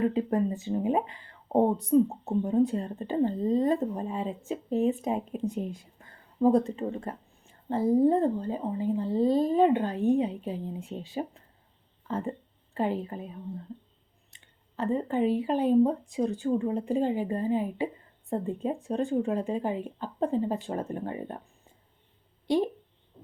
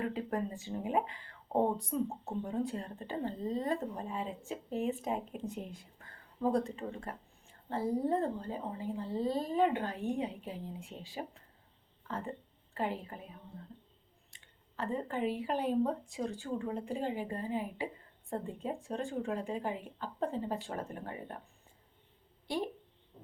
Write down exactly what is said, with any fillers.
ഒരു ടിപ്പ് എന്ന് വെച്ചിട്ടുണ്ടെങ്കിൽ ഓട്സും കുക്കുംബറും ചേർത്തിട്ട് നല്ലതുപോലെ അരച്ച് പേസ്റ്റ് ആക്കിയതിന് ശേഷം മുഖത്തിട്ട് കൊടുക്കുക. നല്ലതുപോലെ ഉണങ്ങി നല്ല ഡ്രൈ ആയി കഴിഞ്ഞതിന് ശേഷം അത് കഴുകി കളയാവുന്നതാണ്. അത് കഴുകി കളയുമ്പോൾ ചെറു ചൂടുവെള്ളത്തിൽ കഴുകാനായിട്ട് ശ്രദ്ധിക്കുക. ചെറു ചൂടുവെള്ളത്തിൽ കഴുകി അപ്പം തന്നെ പച്ചവെള്ളത്തിലും കഴുകുക. ഈ